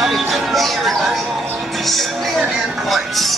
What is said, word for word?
Hey everybody, C N N Place.